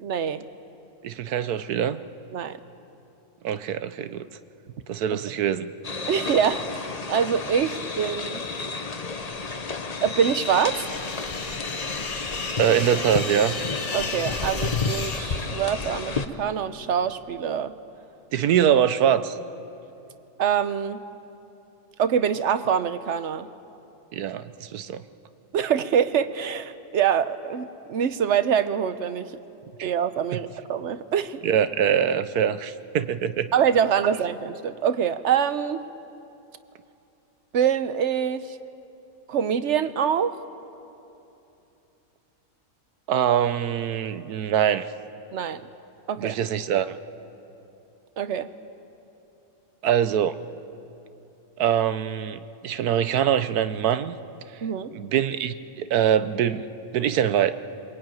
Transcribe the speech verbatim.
Ne. Ich bin kein Schauspieler? Nein. Okay, okay, gut. Das wäre lustig gewesen. Ja, also ich bin äh, bin ich schwarz? Äh, in der Tat, ja. Okay, also ich bin schwarzer Amerikaner und Schauspieler. Definiere aber schwarz. Ähm, okay, bin ich Afroamerikaner? Ja, das bist du. Okay, ja, nicht so weit hergeholt, wenn ich eher aus Amerika komme. Ja, äh, fair. Aber hätte auch anders sein können, stimmt. Okay, ähm, bin ich Comedian auch? Ähm, nein. Nein, okay. Würde ich jetzt nicht sagen. Okay. Also, ähm, ich bin Amerikaner und ich bin ein Mann. Mhm. Bin ich, äh, bin, bin ich denn weiß?